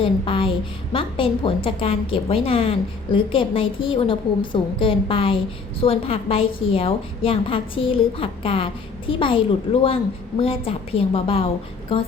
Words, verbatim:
เกินไปมักเป็นผลจากการเก็บไว้นานหรือเก็บในที่อุณหภูมิสูงเกินไปส่วนผักใบเขียวอย่างผักชีหรือผักกาดที่ใบหลุดร่วงเมื่อจับเพียงเบาๆก็